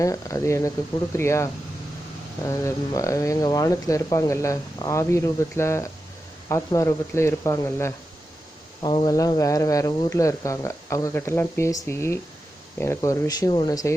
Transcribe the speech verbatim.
அது எனக்கு கொடுக்குறியா? எங்கள் வானத்தில் இருப்பாங்கள்ல, ஆவி ரூபத்தில் ஆத்மா ரூபத்தில் இருப்பாங்கள்ல, அவங்கெல்லாம் வேறு வேறு ஊரில் இருக்காங்க. அவங்கக்கிட்டலாம் பேசி எனக்கு ஒரு விஷயம் ஒன்று செய்